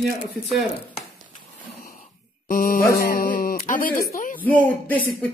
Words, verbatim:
офіцера. Mm. А ви достойні? Знову десять питань.